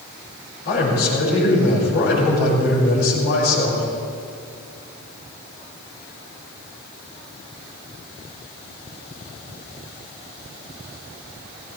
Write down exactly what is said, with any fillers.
I am sorry to hear that, for I don't like bitter medicine myself.